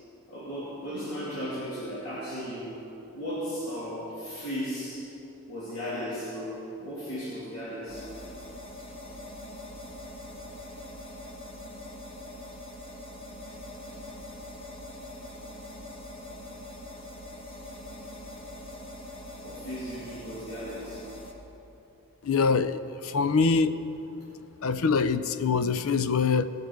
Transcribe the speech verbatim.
Uh, but, but this man jumps into like asking you, what um, face was the hardest? Or what face was the hardest? What face was the hardest? Yeah, for me, I feel like it's it was a phase where